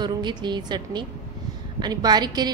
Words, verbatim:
करून घेतली ही चटणी आणि बारीक केली